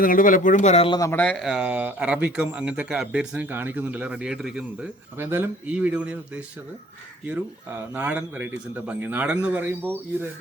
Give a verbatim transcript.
നിങ്ങൾ പലപ്പോഴും പറയാറുള്ള നമ്മുടെ അറബിക്കം അങ്ങനത്തെ ഒക്കെ അപ്ഡേറ്റ്സിനും കാണിക്കുന്നുണ്ടല്ലോ, റെഡി ആയിട്ടിരിക്കുന്നുണ്ട്. അപ്പോൾ എന്തായാലും ഈ വീഡിയോ ഞാൻ ഉദ്ദേശിച്ചത് ഈ ഒരു നാടൻ വെറൈറ്റീസിൻ്റെ ഭംഗി. നാടൻ എന്ന് പറയുമ്പോൾ ഈ